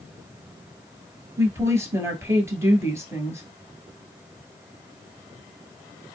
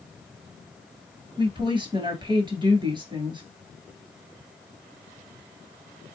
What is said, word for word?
We policemen are paid to do these things.